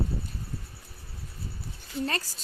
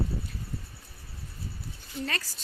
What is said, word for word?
Next